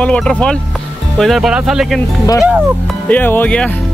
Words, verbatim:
Waterfall तो इधर बड़ा था लेकिन बस ये हो गया।